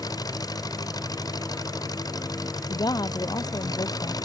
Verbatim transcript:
God will also invoke our